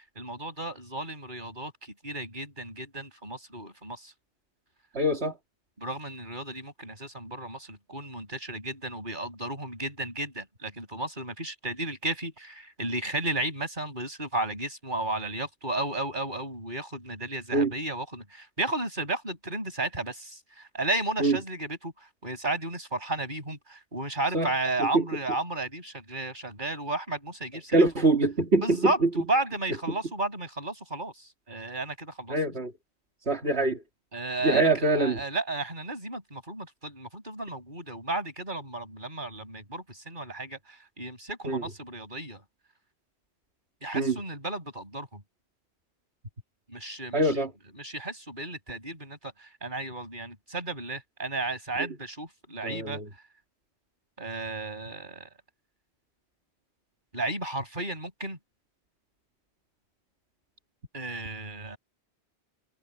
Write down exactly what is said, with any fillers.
الموضوع ده ظالم رياضات كتيرة جدا جدا في مصر وفي مصر. ايوه صح. برغم ان الرياضة دي ممكن اساسا بره مصر تكون منتشرة جدا وبيقدروهم جدا جدا، لكن في مصر ما فيش التقدير الكافي اللي يخلي لعيب مثلا بيصرف على جسمه او على لياقته او او او او وياخد ميدالية مم. ذهبية، واخد بياخد بياخد الترند ساعتها بس. الاقي منى مم. الشاذلي جابته وسعاد يونس فرحانة بيهم، ومش عارف صح. ع- عمرو عمرو اديب شغال شغال واحمد موسى يجيب كانوا سيرتهم. فول. بالظبط. وبعد ما يخلصوا بعد ما يخلصوا خلاص، آه، انا كده ايوه خلصت. فاهم. صح، دي حقيقة. دي آه حقيقة لكن فعلا. آه لا، احنا الناس دي ما- المفروض ما تفضل المفروض تفضل موجوده، وبعد كده لما لما لما يكبروا في السن ولا حاجه يمسكوا مم. مناصب رياضيه، يحسوا مم. ان البلد بتقدرهم. مش ايوه مش صح. مش يحسوا بقله تقدير بان انت. انا عايز يعني تصدق بالله انا ع- ساعات بشوف لعيبه، آه. آه لعيبه حرفيا ممكن، آه